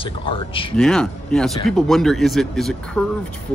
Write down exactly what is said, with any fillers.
arch. Yeah, yeah. So yeah. people wonder, is it is it curved for